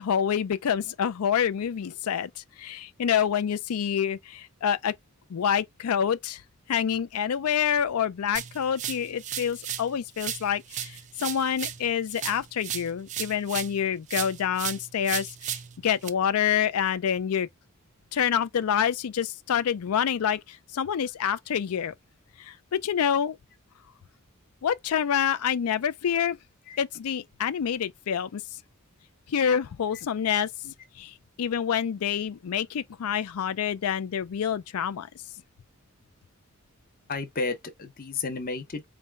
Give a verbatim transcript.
hallway becomes a horror movie set. You know, when you see a, a white coat hanging anywhere or black coat, you, it feels always feels like someone is after you. Even when you go downstairs, get water, and then you turn off the lights, you just started running like someone is after you. But you know, what genre I never fear? It's the animated films. Pure wholesomeness, even when they make you cry harder than the real dramas. I bet these animated